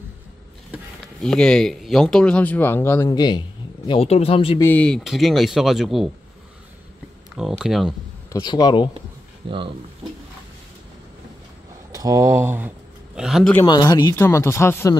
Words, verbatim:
이게 영 더블유 삼십이 안 가는 게 그냥 오 더블유 삼십이 두 개인가 있어가지고 어 그냥 더 추가로 그냥 더 한두 개만 한 이 리터만 더 샀으면